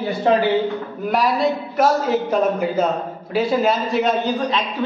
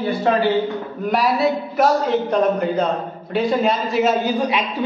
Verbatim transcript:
Yesterday मैंने कल एक कलम खरीदा। ध्यान दीजिएगा, ये जो एक्टिव